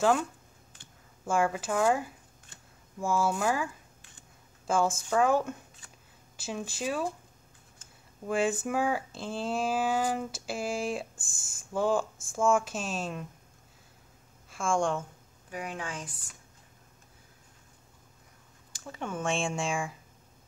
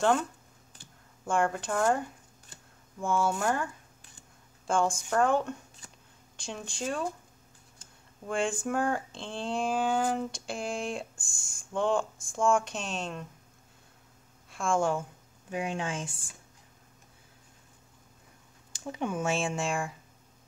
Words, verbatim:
Gum, Larvitar, Walmer, Bellsprout, Chinchou, Whismur, and a Slaw Slowking Hollow. Very nice. Look at them laying there.